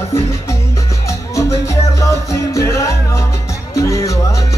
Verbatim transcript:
Sin ti, o te pierdo sin verano, pero